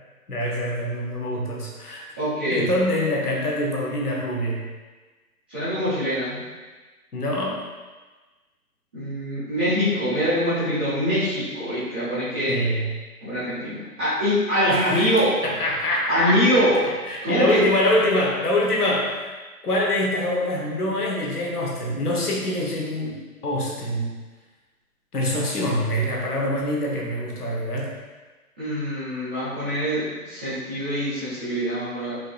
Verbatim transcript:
Nee, kayak belum belum putus. Ok. Itu dia la cantante de Paulina Rubio. Suena como chilena. No, Mm, México, mira cómo está escrito México y te va a poner que sí. como en Argentina. Ah, y- al- amigo, amigo, Y ¿cómo la que? última, la última, la última. ¿Cuál de estas obras no es de Jane Austen? No sé quién es Jane Austen. Persuasión es la palabra más linda que me gusta agregar. Mm, vamos a poner sentido y sensibilidad, vamos a ver.